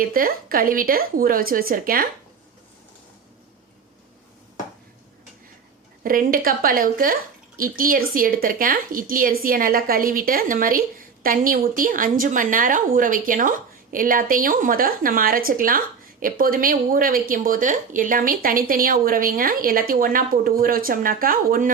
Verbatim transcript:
சேர்த்து கழுவிட்டு ஊற வச்சு வச்சிருக்கேன். ரெண்டு கப் அளவுக்கு இட்லி அரிசி எடுத்திருக்கேன். இட்லி அரிசியை நல்லா கழுவிட்டு இந்த மாதிரி தண்ணி ஊற்றி அஞ்சு மணி நேரம் ஊற வைக்கணும். எல்லாத்தையும் முத நம்ம அரைச்சிக்கலாம். எப்போதுமே ஊற வைக்கும் போது எல்லாமே தனித்தனியாக ஊற வைங்க. எல்லாத்தையும் ஒன்றா போட்டு ஊற வச்சோம்னாக்கா ஒன்று